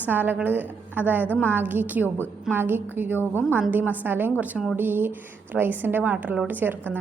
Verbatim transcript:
മസാലകൾ, അതായത് Maggi cube Maggi ക്യൂബും മന്തി മസാലയും കുറച്ചും കൂടി ഈ റൈസിൻ്റെ വാട്ടറിലോട്ട് ചേർക്കുന്നുണ്ട്.